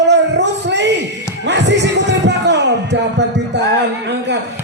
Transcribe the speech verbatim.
Rusli masih si Putri Prakom dapat ditahan angkat